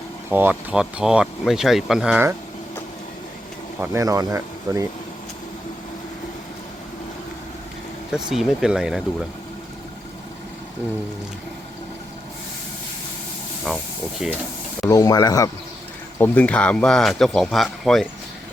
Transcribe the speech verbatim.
ถอดถอดถอดไม่ใช่ปัญหาถอดแน่นอนฮะตัวนี้แชสซีไม่เป็นไรนะดูแล้วอืมเอาโอเคลงมาแล้วครับผมถึงถามว่าเจ้าของพระห้อย